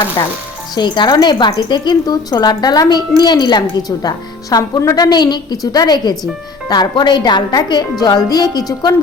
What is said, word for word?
ডাল, সেই কারণে বাটিতে কিন্তু ছোলার ডাল আমি নিয়ে নিলাম কিছুটা, সম্পূর্ণটা নেইনি, কিছুটা রেখেছি। তারপর এই ডালটাকে জল দিয়ে কিছুক্ষণ